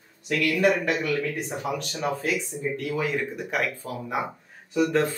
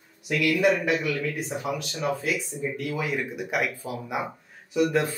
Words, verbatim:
So inner integral limit is a function of x. Inga dy இருக்குது correct form தான். So the